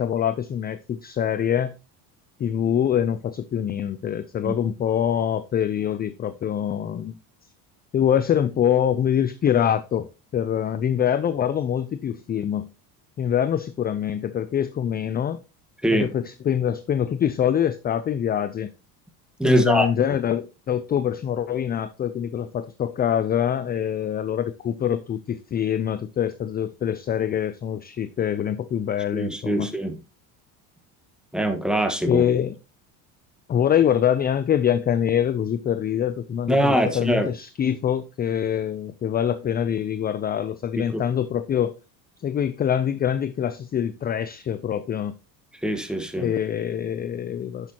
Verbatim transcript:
cavolate su Netflix, serie T V e non faccio più niente, cioè vado un po' a periodi proprio, devo essere un po', come dire, ispirato. Per d'inverno guardo molti più film, d'inverno sicuramente, perché esco meno, Sì, perché spendo, spendo tutti i soldi d'estate in viaggi. Quindi da, in esatto. genere da, da ottobre sono rovinato e quindi cosa faccio? Sto a casa e allora recupero tutti i film, tutte le, stagioni, tutte le serie che sono uscite, quelle un po' più belle, Sì, sì, insomma. sì. È un classico. E vorrei guardarmi anche Biancaneve così per ridere, perché mi hanno detto che Ah, fa talmente certo. schifo che, che vale la pena di, di guardarlo. Sta Dico- diventando proprio, sai, quei grandi, grandi classici di trash proprio. Sì, sì, sì. E